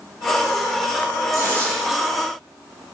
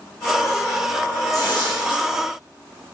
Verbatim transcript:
(no speech)